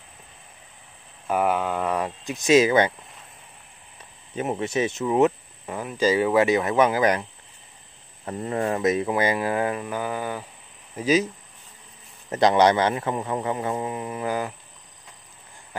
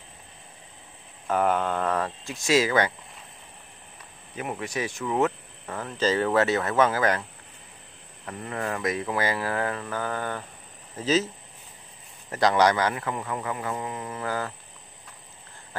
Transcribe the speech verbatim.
à, chiếc xe các bạn, với một cái xe Subaru. Anh chạy qua điều hải quan các bạn, anh bị công an nó, nó dí, nó chặn lại mà anh không không không không